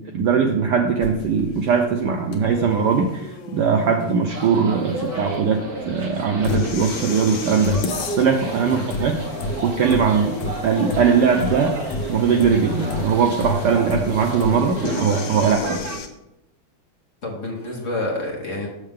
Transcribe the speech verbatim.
لدرجه ان حد كان في مش عارف تسمع عن هيثم عرابي، ده حد مشهور في التعاقدات عامه في الوقت الرياضي والكلام ده، طلع في قناه القناه واتكلم عن قال اللاعب ده موهبه كبيره جدا. هو بصراحه فعلا لعبت معاه كذا مره، هو هو لاعب. طب بالنسبه يعني